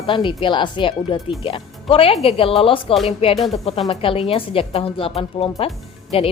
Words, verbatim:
di Piala Asia U dua puluh tiga. Korea gagal lolos ke Olimpiade untuk pertama kalinya sejak tahun delapan puluh empat dan